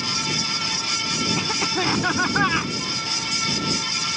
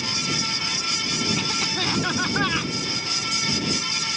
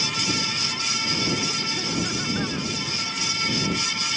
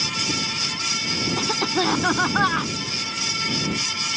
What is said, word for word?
(no speech)